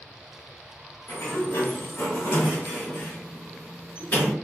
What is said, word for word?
(no speech)